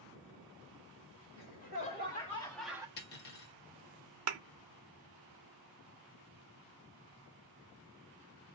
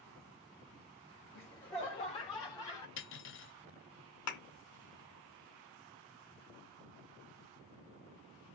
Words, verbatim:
(no speech)